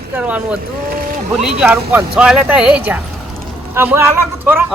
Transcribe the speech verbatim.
કરવાનું હતું ભૂલી ગયો. હારું પાંચસો આલે તા એ જા અમે આલો તો થોડા